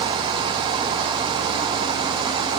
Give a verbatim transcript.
(no speech)